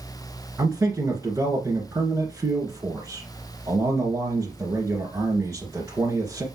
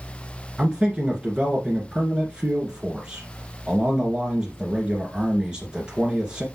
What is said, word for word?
I'm thinking of developing a permanent field force along the lines of the regular armies of the twentieth century.